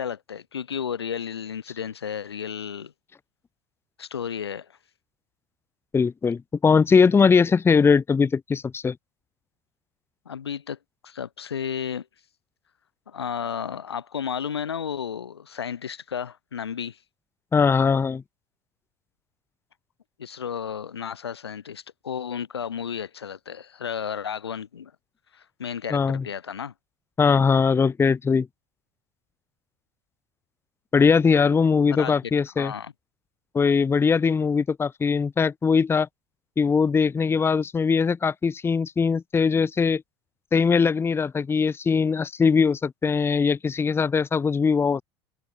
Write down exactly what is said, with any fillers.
लगता है क्योंकि वो रियल इंसिडेंट्स है, रियल स्टोरी है। बिल्कुल। तो कौन सी है तुम्हारी ऐसे फेवरेट अभी तक की सबसे? अभी तक सबसे आ, आपको मालूम है ना वो साइंटिस्ट का, नंबी, हाँ हाँ हाँ। इसरो नासा साइंटिस्ट, वो उनका मूवी अच्छा लगता है। र- राघवन मेन कैरेक्टर हाँ किया था ना। हाँ हाँ, रॉकेटरी बढ़िया थी यार वो मूवी तो काफी रॉकेट, ऐसे। हाँ। वही बढ़िया थी मूवी तो काफी, इनफैक्ट वही था कि वो देखने के बाद उसमें भी ऐसे काफी सीन्स वीन्स थे जो ऐसे सही में लग नहीं रहा था कि ये सीन असली भी हो सकते हैं या किसी के साथ ऐसा कुछ भी हुआ हो।